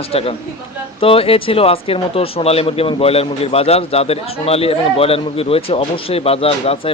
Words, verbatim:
টাকা। তো এ ছিল আজকের মতো সোনালী মুরগি এবং ব্রয়লার মুরগির বাজার। যাদের সোনালী এবং ব্রয়লার মুরগি রয়েছে অবশ্যই বাজার যাচাই